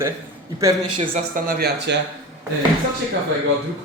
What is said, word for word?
I pewnie się zastanawiacie, co ciekawego